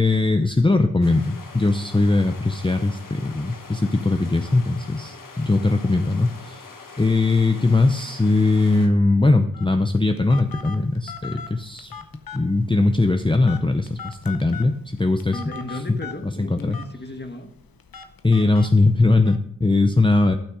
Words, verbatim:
Eh, sí te lo recomiendo. Yo soy de apreciar este, este tipo de belleza, entonces yo te recomiendo, ¿no? Eh, ¿Qué más? Eh, bueno, la Amazonía peruana, que también este, que es, tiene mucha diversidad, la naturaleza es bastante amplia. Si te gusta eso, ¿en dónde, perdón? Vas a encontrar. ¿Qué se llama? Eh, la Amazonía peruana es una